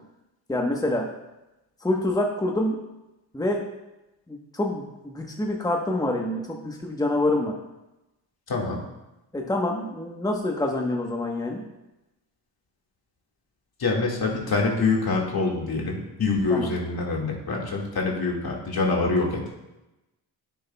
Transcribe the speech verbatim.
Yani mesela full tuzak kurdum ve çok güçlü bir kartım var elimde. Çok güçlü bir canavarım var. Tamam. E tamam. Nasıl kazanacaksın o zaman yani? Ya mesela bir tane büyü kartı oldu diyelim. Yu-Gi-Oh Tamam. üzerinden örnek vereceğim. Bir tane büyü kartı canavarı yok et.